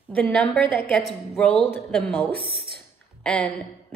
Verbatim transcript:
The number that gets rolled the most, and